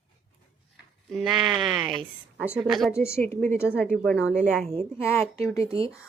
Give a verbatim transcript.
Nice. अशा प्रकारचे sheet मी तिच्यासाठी बनवलेले आहेत. ह्या ॲक्टिव्हिटी ती